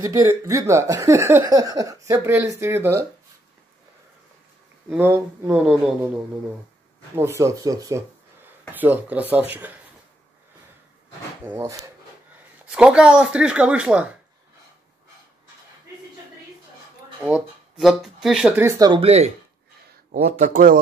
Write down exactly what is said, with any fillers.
Теперь видно? Все прелести видно, да? Ну, ну, ну, ну, ну, ну, ну, ну. Ну, все, все, все. Все, красавчик. Вот. Сколько, Алла, стрижка вышла? тысяча триста. Вот, за тысячу триста рублей. Вот такой вот.